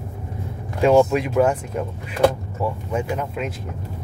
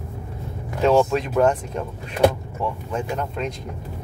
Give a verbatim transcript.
Tem um apoio de braço aqui, ó, pra puxar, ó, vai até na frente aqui.